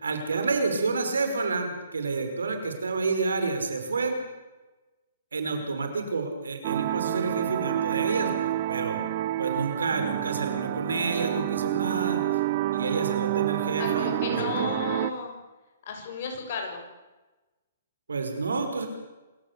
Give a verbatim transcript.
Al quedar la dirección acéfala, que la directora que estaba ahí de área se fue, en automático él pasó a ser el jefe inmediato de ella, pero pues nunca, nunca se arregló con ella, nunca hizo nada, y ella se mantiene el jefe. Ah, como que no asumió su cargo. Pues no, pues